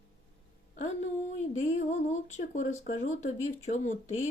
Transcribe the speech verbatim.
Ану, йди, голубчику, розкажу тобі, в чому ти